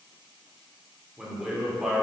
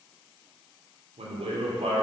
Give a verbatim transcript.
When the wave of fire